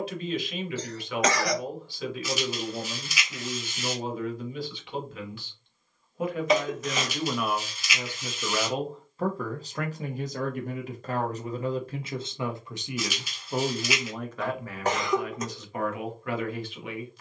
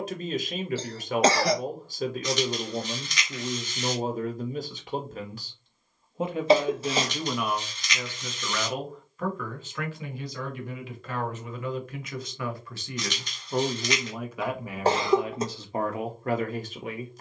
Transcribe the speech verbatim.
To be ashamed of yourself a little," said the other little woman, who was no other than Missus Clubpins. "What have I been a doing of?" asked Mister Rattle. Perker, strengthening his argumentative powers with another pinch of snuff, proceeded. "Oh, you wouldn't like that man," replied Missus Bartle, rather hastily.